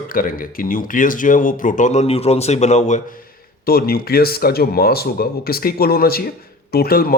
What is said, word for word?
करेंगे कि न्यूक्लियस जो है वो प्रोटॉन और न्यूट्रॉन से ही बना हुआ है, तो न्यूक्लियस का जो मास होगा वो किसके इक्वल होना चाहिए, टोटल